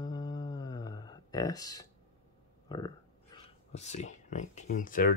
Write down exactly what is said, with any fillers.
uh, S, or let's see, nineteen thirty.